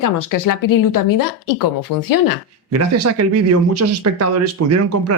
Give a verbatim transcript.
Explicamos qué es la pirilutamida y cómo funciona. Gracias a aquel vídeo, muchos espectadores pudieron comprar